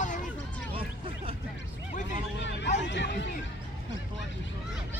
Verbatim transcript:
With me!